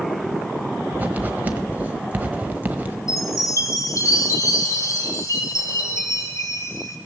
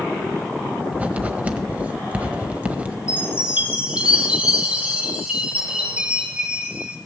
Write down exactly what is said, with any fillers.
(no speech)